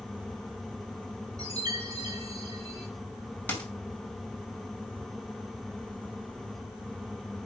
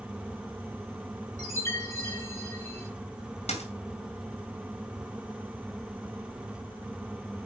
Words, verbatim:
(no speech)